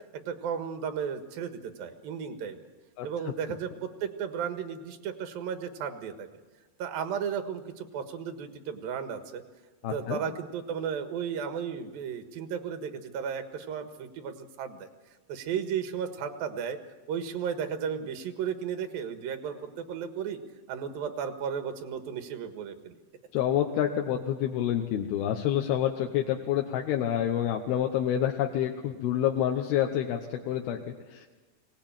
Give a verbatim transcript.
একটা কম দামে ছেড়ে দিতে চায় ইন্ডিং টাইমে এবং আচ্ছা, আচ্ছা, দেখা যায় আচ্ছা। প্রত্যেকটা ব্র্যান্ডই নির্দিষ্ট একটা সময় যে ছাড় দিয়ে থাকে। তা আমার এরকম কিছু পছন্দের দুই তিন টা ব্র্যান্ড আছে। তা আচ্ছা। তারা কিন্তু তার মানে ওই আমি বে চিন্তা করে দেখেছি তারা একটা সময় ফিফটি পার্সেন্ট ছাড় দেয়। তো সেই যেই সময় ছাড়টা দেয়, ওই সময় দেখা যায় আমি বেশি করে কিনে রেখে ওই দুই এক বার পড়তে পারলে পড়ি আর নতুবা তার পরের বছর নতুন হিসেবে পড়ে ফেলি। চমৎকার একটা পদ্ধতি বললেন কিন্তু। আসলে সবার চোখে এটা পড়ে থাকে না এবং আপনার মতো মেধা খাটিয়ে খুব দুর্লভ মানুষই আছে এই কাজটা করে থাকে।